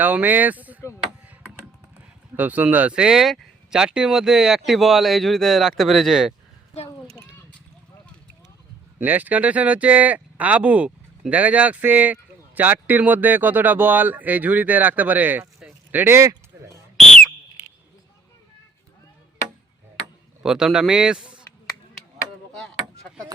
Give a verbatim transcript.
উমেশ খুব সুন্দর, সে চারটির মধ্যে একটি বল এই ঝুড়িতে রাখতে পেরেছে। নেক্সট কন্টেস্টেন্ট হচ্ছে আবু, দেখা যাক সে চারটির মধ্যে কতটা বল এই ঝুড়িতে রাখতে পারে। রেডি, প্রথমটা মিস।